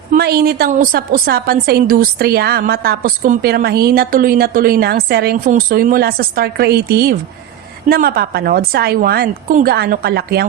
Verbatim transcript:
Mainit ang usap-usapan sa industriya matapos kumpirmahin na tuloy na tuloy na ang seryeng Feng Shui mula sa Star Creative na mapapanood sa I Want kung gaano kalaki ang